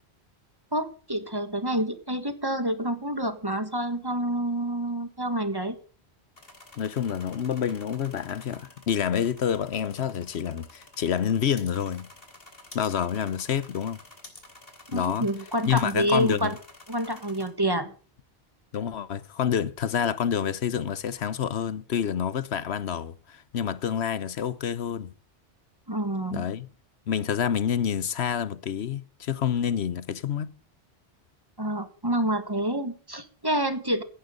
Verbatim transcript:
Ô, chị thấy cái ngành editor thì nó cũng được mà, sao em theo theo ngành đấy? Nói chung là nó cũng bấp bênh, nó cũng vất vả lắm chị ạ. Đi làm editor bọn em chắc là chỉ làm chỉ làm nhân viên rồi thôi, bao giờ mới làm được sếp đúng không? Đó, Ừ, quan nhưng mà trọng cái gì con đường, quan quan trọng là nhiều tiền. đúng rồi, con đường thật ra là con đường về xây dựng nó sẽ sáng sủa hơn, tuy là nó vất vả ban đầu nhưng mà tương lai nó sẽ ok hơn. Ừ. Đấy, mình thật ra mình nên nhìn xa ra một tí chứ không nên nhìn là cái trước mắt. Ờ, mong là thế. Thế em chị